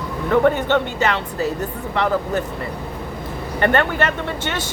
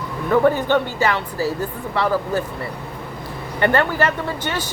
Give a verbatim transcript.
Nobody's going to be down today. This is about upliftment. And then we got the Magician.